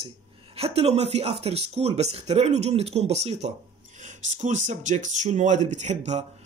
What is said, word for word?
حتى لو ما في افتر سكول، بس اخترع له جملة تكون بسيطة. سكول سبجكتس، شو المواد اللي بتحبها،